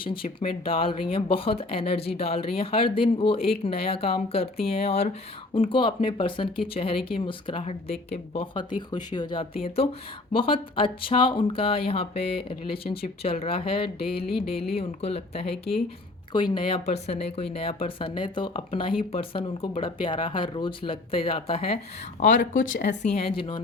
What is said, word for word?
Relationship में डाल रही हैं, बहुत एनर्जी डाल रही हैं। हर दिन वो एक नया काम करती हैं और उनको अपने पर्सन के चेहरे की मुस्कुराहट देख के बहुत ही खुशी हो जाती है। तो बहुत अच्छा उनका यहाँ पे रिलेशनशिप चल रहा है। डेली डेली उनको लगता है कि कोई नया पर्सन है, कोई नया पर्सन है, तो अपना ही पर्सन उनको बड़ा प्यारा हर रोज़ लगते जाता है। और कुछ ऐसी हैं जिन्होंने